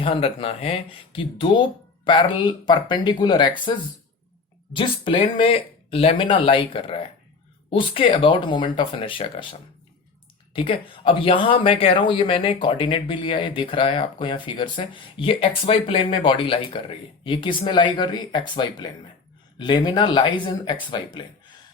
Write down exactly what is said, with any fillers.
ध्यान रखना है कि दो पैरेलल परपेंडिकुलर एक्सेस जिस प्लेन में लेमिना लाई कर रहा है उसके अबाउट मोमेंट ऑफ इनर्शिया का सम। ठीक है, अब यहां मैं कह रहा हूं, ये मैंने कोऑर्डिनेट भी लिया है, दिख रहा है आपको यहां फिगर से, ये एक्स वाई प्लेन में बॉडी लाई कर रही है। ये किस में लाई कर रही है? एक्स वाई प्लेन में। Lamina lies in x Y plane.